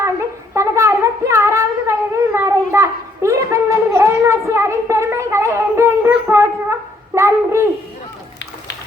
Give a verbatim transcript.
ஆண்டு தனது அறுபத்தி ஆறாவது வயதில் மறைந்தார். வீரபெண்மணி வேலுநாச்சியாரின் பெருமைகளை என்றென்று போற்றுவோம். நன்றி.